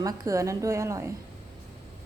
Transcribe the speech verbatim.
มะเขือนั้นด้วยอร่อย